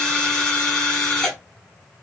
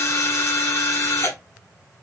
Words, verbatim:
(no speech)